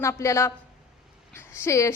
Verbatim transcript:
आपल्याला शे